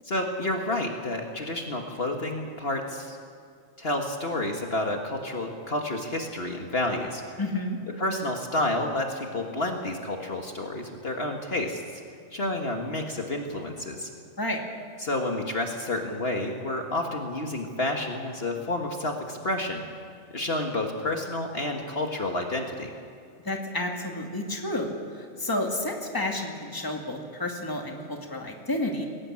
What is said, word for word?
So you're right that traditional clothing parts tell stories about a cultural culture's history and values. The Hmm. personal style lets people blend these cultural stories with their own tastes, showing a mix of influences. Right. So when we dress a certain way, we're often using fashion as a form of self-expression, showing both personal and cultural identity. That's absolutely true. So, since fashion can show both personal and cultural identity,